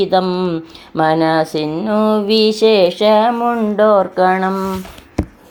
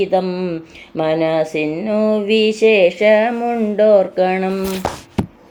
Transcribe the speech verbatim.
മനസ്സിന്നു വിശേഷമുണ്ടോർക്കണം.